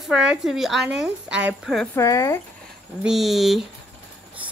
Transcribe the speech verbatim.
prefer, to be honest, I prefer the